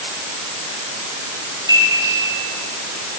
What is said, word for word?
(no speech)